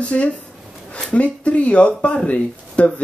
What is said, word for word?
Sydd, mi driodd Barry dyfu